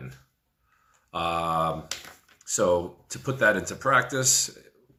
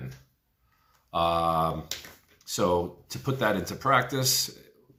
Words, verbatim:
Um, so to put that into practice,